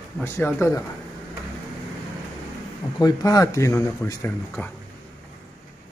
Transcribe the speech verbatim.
足跡だ。こういうパーティーの猫にしてるのか。